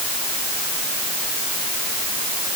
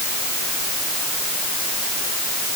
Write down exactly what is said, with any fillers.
(no speech)